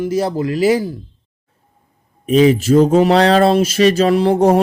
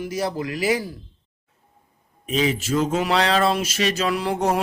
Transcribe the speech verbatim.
দিয়া বলিলেন, এ যোগমায়ার অংশে জন্মগ্রহণ